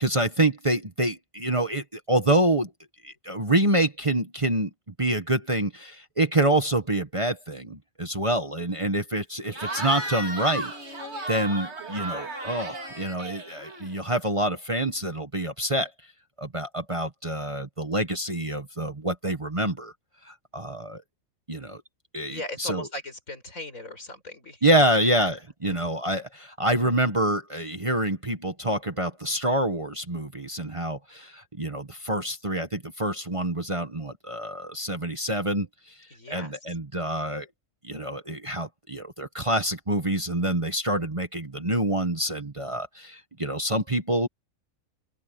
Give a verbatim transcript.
'Cause I think they they you know, it although a remake can can be a good thing, it could also be a bad thing as well, and and if it's if it's not done right, then, you know, oh, you know, it, uh, you'll have a lot of fans that'll be upset about about, uh, the legacy of the what they remember, uh, you know, eh, Yeah, it's so almost like it's been tainted or something be Yeah, yeah, you know, I I remember, uh, hearing people talk about the Star Wars movies and how, you know, the first three I think the first one was out in what, uh, seventy-seven, and Yes. and, uh, you know, eh, how, you know, they're classic movies, and then they started making the new ones, and, uh, you know, some people